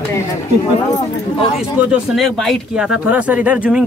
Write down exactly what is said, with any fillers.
और इसको जो स्नेक बाइट किया था, थोड़ा सा इधर जूमिंग